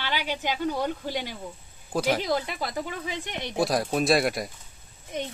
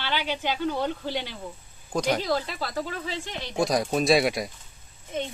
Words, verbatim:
মারা গেছে, এখন ওল খুলে নেব। দেখি ওলটা কত বড় হয়েছে। এই কোথায়, কোন জায়গাটায়?